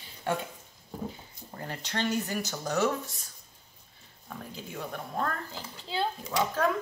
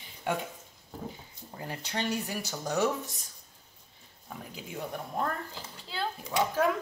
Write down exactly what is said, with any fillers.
Okay, we're gonna turn these into loaves. I'm gonna give you a little more. Thank you. You're welcome.